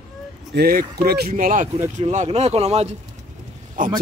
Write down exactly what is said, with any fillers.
Eh, kuna kitu na lag, kuna kitu na lag. Na kuna maji.